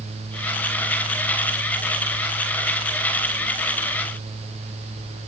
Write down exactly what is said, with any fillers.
(no speech)